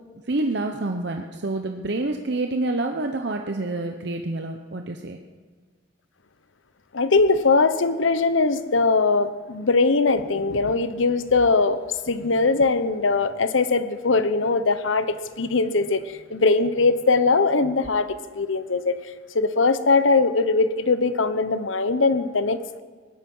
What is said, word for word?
we love someone. So the brain is creating a love, or the heart is uh, creating a love. What do you say? I think the first impression is the brain. I think you know it gives the signals, and uh, as I said before, you know the heart experiences it. The brain creates the love, and the heart experiences it. So the first thought I it, it, it will be come in the mind, and the next